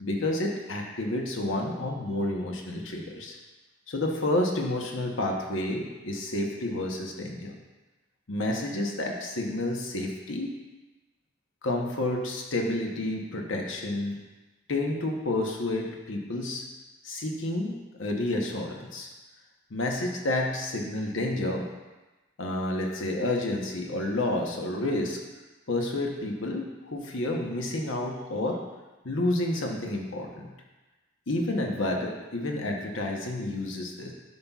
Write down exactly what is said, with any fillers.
because it activates one or more emotional triggers. So, the first emotional pathway is safety versus danger. Messages that signal safety, comfort, stability, protection tend to persuade people's seeking a reassurance. Message that signal danger, uh, let's say urgency or loss or risk, persuade people who fear missing out or losing something important. Even, adver- even advertising uses this.